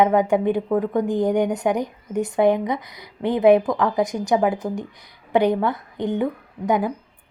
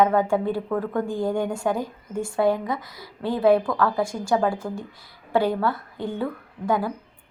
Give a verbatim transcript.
తర్వాత మీరు కోరుకుంది ఏదైనా సరే అది స్వయంగా మీ వైపు ఆకర్షించబడుతుంది. ప్రేమ, ఇల్లు, ధనం,